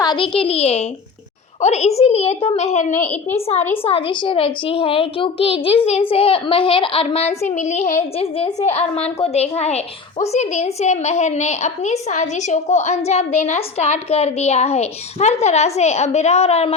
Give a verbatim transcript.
शादी के लिए। और इसीलिए तो महर ने इतनी सारी साजिशें रची है, क्योंकि जिस दिन से महर अरमान से मिली है, जिस दिन से अरमान को देखा है, उसी दिन से महर ने अपनी साजिशों को अंजाम देना स्टार्ट कर दिया है। हर तरह से अबीरा और अरमान